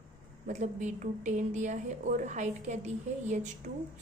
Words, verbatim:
मतलब B to ten दिया है और हाइट क्या दी है एच टू